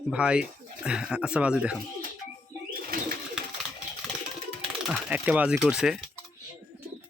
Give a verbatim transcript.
ভাই আচ্ছা বাজি দেখান, একটা বাজি করছে।